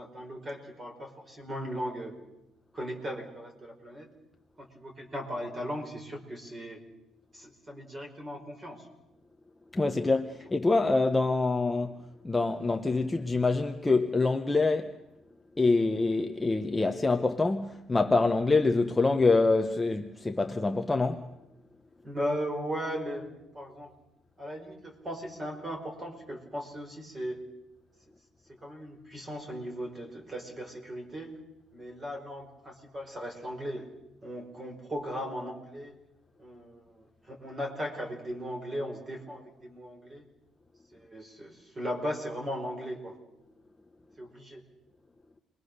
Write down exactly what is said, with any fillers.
un local qui ne parle pas forcément une langue connectée avec le reste de la planète, quand tu vois quelqu'un parler ta langue, c'est sûr que c'est, ça met directement en confiance. Ouais, c'est clair. Et toi, euh, dans, dans, dans tes études, j'imagine que l'anglais est, est, est assez important, mais à part l'anglais, les autres langues, euh, c'est, c'est pas très important, non? Bah, ouais, les- par exemple, à la limite, le français c'est un peu important, puisque le français aussi c'est c'est c'est quand même une puissance au niveau de, de- de la cybersécurité, mais la langue principale ça reste l'anglais. On, on programme en anglais, on, on- on attaque avec des mots anglais, on se défend avec des mots anglais. C'est, c'est- c'est- la base c'est vraiment l'anglais, quoi. C'est obligé.